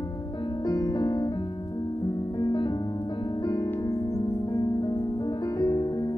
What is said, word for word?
(no speech)